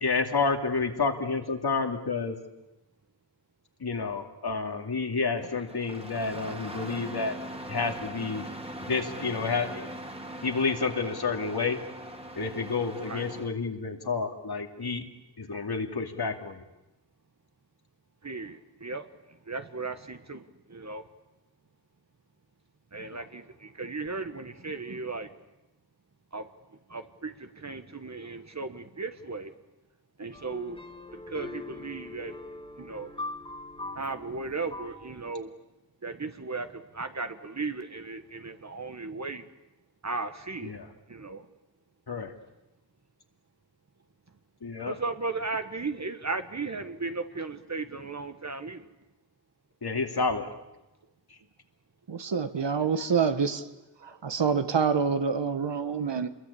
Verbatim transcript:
yeah, it's hard to really talk to him sometimes because, you know, um, he, he has some things that um, he believes that it has to be this, you know, it has, he believes something a certain way, and if it goes against what he's been taught, like, he is going to really push back on it. Period. Yep. That's what I see too, you know. And like he, because you heard it when he said it, he like, a, a preacher came to me and showed me this way. And so, because he believed that, you know, however, whatever, you know, that this is the way I could, I got to believe it, and, it, and it's the only way I see it, yeah. You know. Correct. Yeah. What's up, brother I D? His I D hadn't been up here on the stage in a long time either. Yeah, he's solid. What's up, y'all? What's up? Just I saw the title of the uh, room, and